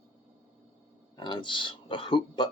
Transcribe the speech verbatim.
And it's a hoop button.